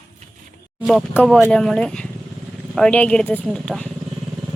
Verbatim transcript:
Bouquet പോലെ നമ്മൾ റെഡിയാക്കി എടുത്തിട്ടുണ്ട് കേട്ടോ.